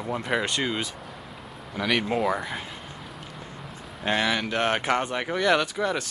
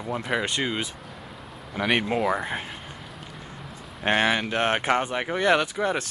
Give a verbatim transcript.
one pair of shoes and I need more. And uh, Kyle's like, oh yeah, let's go out of